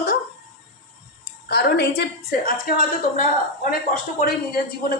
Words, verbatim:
তো? কারণ এই যে আজকে হয়তো তোমরা অনেক কষ্ট করে নিজের জীবনে